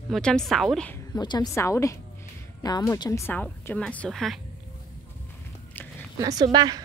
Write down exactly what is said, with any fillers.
một trăm sáu mươi đây, một trăm sáu mươi đây. Đó, một trăm sáu mươi cho mã số hai. Mã số ba